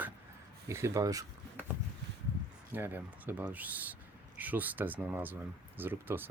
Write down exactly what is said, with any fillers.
I chyba już, nie wiem, chyba już szóste znalazłem. Zrób to sam.